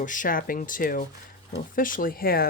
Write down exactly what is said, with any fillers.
shopping too. We'll officially have